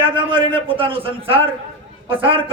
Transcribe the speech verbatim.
પોતાનો સંસાર પસાર